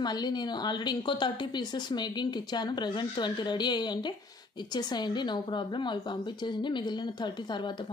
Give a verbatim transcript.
మళ్ళీ నేను ఆల్రెడీ ఇంకో థర్టీ పీసెస్ మేకింగ్కి ఇచ్చాను. ప్రజెంట్ ట్వంటీ రెడీ అయ్యాయి అంటే ఇచ్చేసేయండి, నో ప్రాబ్లం. అవి పంపించేసింది, మిగిలిన థర్టీ తర్వాత